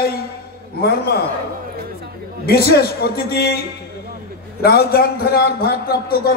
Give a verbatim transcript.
মার্মা বিশেষ অতিথি রাউজান থানার ভারপ্রাপ্ত